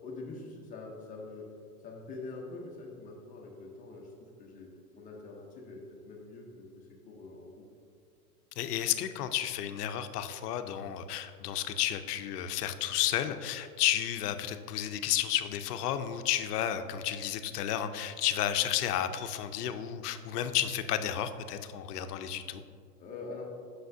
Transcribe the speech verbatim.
Au début, je- ça, ça me, ça me peinait un peu, mais c'est vrai que maintenant, avec le temps, je trouve que j'ai mon alternative est peut-être même mieux que, que ces cours euh, en groupe. Et et est-ce que quand tu fais une erreur parfois dans, dans ce que tu as pu, heu, faire tout seul, tu vas peut-être poser des questions sur des forums ou tu vas, comme tu le disais tout à l'heure, hein, tu vas chercher à approfondir ou ou même tu ne fais pas d'erreur peut-être en regardant les tutos? Euh, alors,